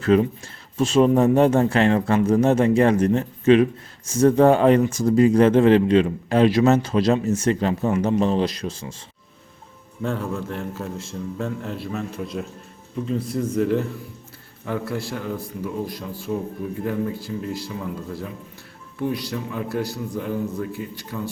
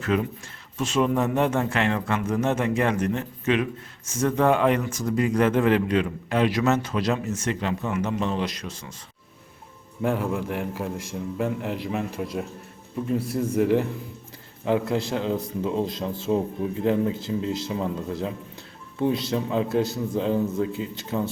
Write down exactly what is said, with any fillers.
yapıyorum. Bu sorunların nereden kaynaklandığını, nereden geldiğini görüp size daha ayrıntılı bilgiler de verebiliyorum. Ercüment Hocam Instagram kanalından bana ulaşıyorsunuz. Merhaba değerli kardeşlerim, ben Ercüment Hoca. Bugün sizlere arkadaşlar arasında oluşan soğukluğu gidermek için bir işlem anlatacağım. Bu işlem arkadaşınızla aranızdaki çıkan